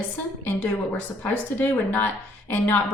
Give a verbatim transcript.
listen and do what we're supposed to do and not and not